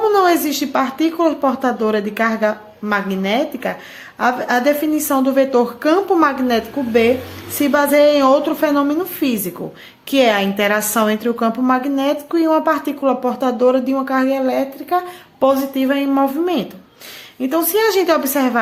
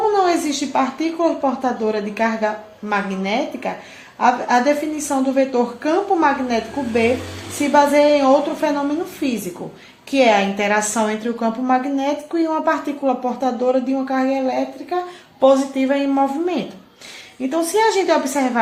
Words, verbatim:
Como não existe partícula portadora de carga magnética, a, a definição do vetor campo magnético B se baseia em outro fenômeno físico, que é a interação entre o campo magnético e uma partícula portadora de uma carga elétrica positiva em movimento. Então, se a gente observar